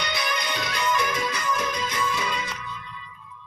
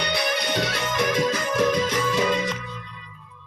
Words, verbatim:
(no speech)